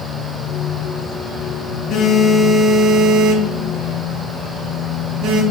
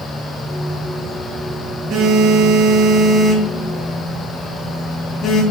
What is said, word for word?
(no speech)